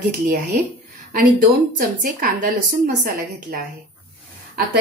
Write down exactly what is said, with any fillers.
घेतली आहे आणि दोन चमचे कांदा लसूण मसाला घेतला आहे। आता